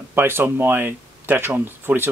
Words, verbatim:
based on my Datron forty-seven